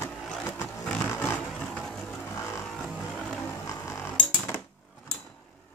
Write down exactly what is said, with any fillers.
(no speech)